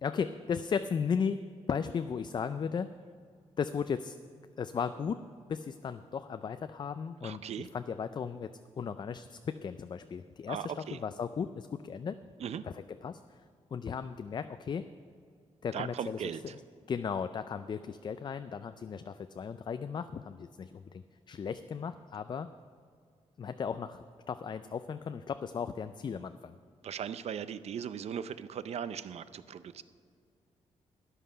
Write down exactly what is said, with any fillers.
Ja, okay, das ist jetzt ein Mini-Beispiel, wo ich sagen würde, das wurde jetzt, es war gut, bis sie es dann doch erweitert haben. Und okay. ich fand die Erweiterung jetzt unorganisch. Squid Game zum Beispiel. Die erste ah, okay. Staffel war sau gut, ist gut geendet, mhm. perfekt gepasst. Und die haben gemerkt, okay, der da kommt Geld. Ist, genau, da kam wirklich Geld rein. Dann haben sie in der Staffel zwei und drei gemacht, haben sie jetzt nicht unbedingt schlecht gemacht, aber man hätte auch nach Staffel eins aufhören können. Und ich glaube, das war auch deren Ziel am Anfang. Wahrscheinlich war ja die Idee, sowieso nur für den koreanischen Markt zu produzieren.